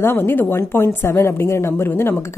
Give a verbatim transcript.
தான் வந்து இந்த one point seven அப்படிங்கிற நம்பர் வந்து நமக்கு